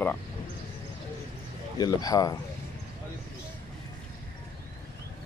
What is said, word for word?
ديال البحر.